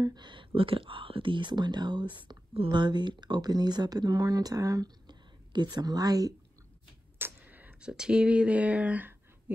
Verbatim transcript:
Look at all of these windows. Love it. Open these up in the morning time. Get some light. So T V there.